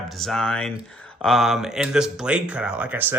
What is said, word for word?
design. Um, and this blade cutout, like I said,